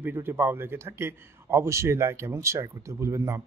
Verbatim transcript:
ভিডিওটি ভালো লেগে থাকে অবশ্যই লাইক এবং শেয়ার করতে ভুলবেন না।